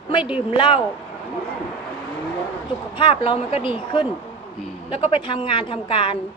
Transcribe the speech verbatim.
ไม่ดื่มเหล้าสุขภาพเรามันก็ดีขึ้นแล้วก็ไปทำงานทำการ